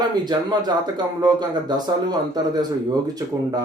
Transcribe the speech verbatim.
మీ జన్మ జాతకంలో కనుక దశలు అంతర్దశలు యోగించకుండా